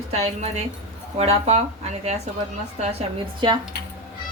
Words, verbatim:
स्टाईलमध्ये वडापाव आणि त्यासोबत मस्त अशा मिरच्या